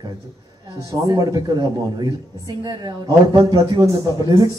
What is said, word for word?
song ಮಾಡ್ಬೇಕಾದ್ರೆ ಇಲ್ಲ singer ಅವ್ರು ಬಂದು ಪ್ರತಿಯೊಂದು ಪಾಪ ಲಿರಿಕ್ಸ್